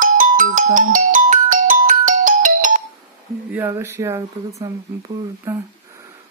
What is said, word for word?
Iarăși iar, de exemplu, da.